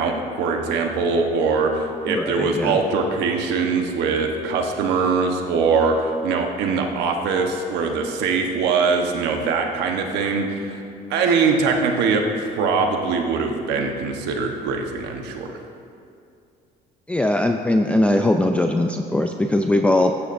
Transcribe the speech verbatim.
for example, or if there was altercations with customers, or, you know, in the office where the safe was, you know, that kind of thing. I mean, technically it probably would have been considered grazing, I'm sure. Yeah, I mean, and I hold no judgments, of course, because we've all